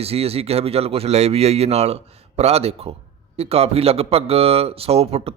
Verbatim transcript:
ਸੀ। ਅਸੀਂ ਕਿਹਾ ਵੀ ਚੱਲ ਕੁਛ ਲੈ ਵੀ ਆਈਏ ਨਾਲ। ਪਰ ਆਹ ਦੇਖੋ, ਇਹ ਕਾਫੀ ਲਗਭਗ ਸੌ ਫੁੱਟ